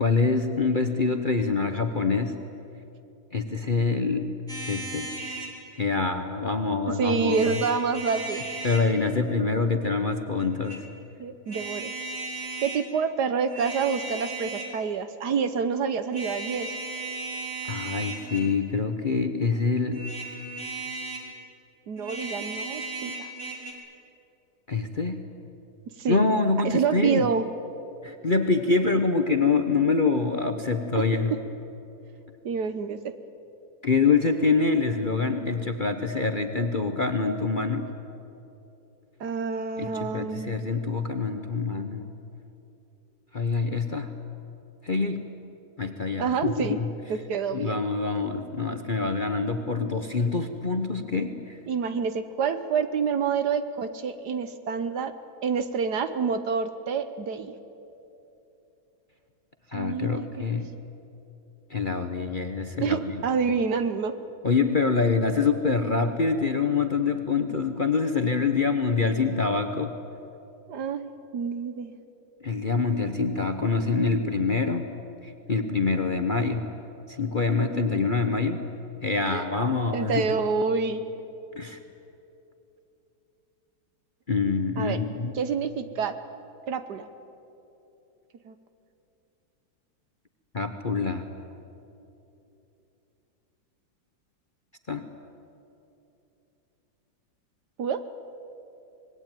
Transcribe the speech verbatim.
¿Cuál es un vestido tradicional japonés? Este es el, este. Ya, vamos, Sí, eso vamos. estaba más fácil. Pero adivinaste primero que te dan más puntos. Demore. ¿Qué tipo de perro de casa busca las presas caídas? Ay, eso nos había salido ayer. Ay, sí, creo que es el... No, diga no, chica. ¿Este? No, no Sí, ese lo contesté. pido. Le piqué, pero como que no, no me lo aceptó ya. Imagínese. ¿Qué dulce tiene el eslogan "El chocolate se derrite en tu boca, no en tu mano"? El chocolate se derrite en tu boca, no en tu mano. Ay, ay, esta. Hey, hey. Ahí está ya. Ajá, sí, les quedó bien. Vamos, vamos. No, es que me vas ganando por doscientos puntos, ¿qué? Imagínese, ¿cuál fue el primer modelo de coche en estándar, en estrenar un motor T D I? Ah, creo que el Audi, ya es el Audi. Adivinando. Oye, pero la adivinaste súper rápido y te dieron un montón de puntos. ¿Cuándo se celebra el Día Mundial sin Tabaco? Ah, ni idea. El Día Mundial sin Tabaco no es en el primero ni el primero de mayo. cinco de mayo, treinta y uno de mayo. Ya, vamos. Entonces, uy. Mm. A ver, ¿qué significa crápula? Crápula. ¿Está? ¿Pudo?